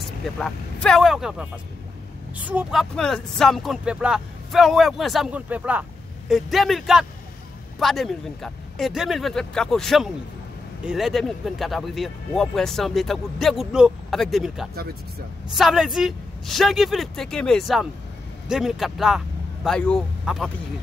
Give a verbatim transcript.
peuple là, fais ouais camp en face peuple là. Si vous prenez zam contre peuple là, fais ouais prendre zam contre peuple là. Et deux mille quatre, pas deux mille vingt-quatre. Et deux mille vingt-quatre, kako jamais arrivé. Et les deux mille vingt-quatre arrivé, on prend ensemble tant que deux gouttes d'eau avec deux mille quatre. Ça veut dire qui ça? Ça veut dire Jean-Guy Philippe te keme zam deux mille quatre là, ba yo a empiré.